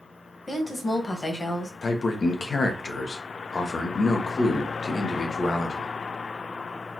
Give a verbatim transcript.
And to small pâté shells. Typewritten characters offer no clue to individuality.